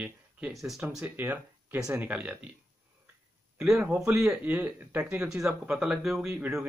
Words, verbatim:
कि सिस्टम से एयर कैसे निकाली जाती है। क्लियर, होपफुली ये टेक्निकल चीज आपको पता लग गई होगी। वीडियो